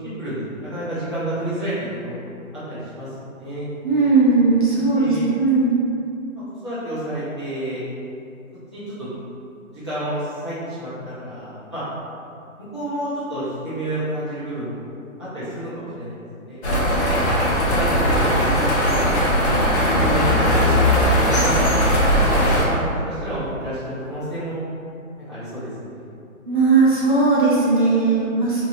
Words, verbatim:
てくると、なかなか時間が取りづらいっていうこともあったりしますよね。うん、そうです。で、うん。ま、子育てをされて、そっちにちょっと時間を割いてしまったから、ま、向こうもちょっと引け目を感じる部分もあったりするのかもしれないですよね。子育ての時間を取られてしまったことに、何かしら思ってらっしゃる可能性も、なんかありそうですよね。まあ、そうですね。ま、